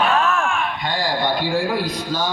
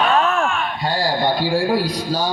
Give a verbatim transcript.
হ্যাঁ, বাকি রইল ইসলাম।